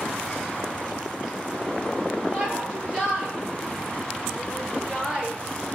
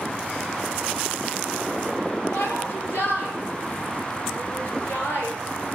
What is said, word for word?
(no speech)